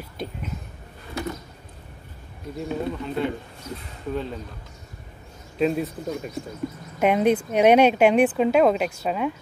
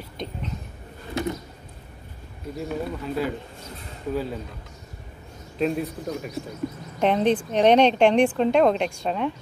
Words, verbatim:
ఇది madam hundred twelve MM ten తీసుకుంటే ఒకటి ఎక్స్ట్రా టెన్ తీసుకు ఏదైనా టెన్ తీసుకుంటే ఒకటి ఎక్స్ట్రానా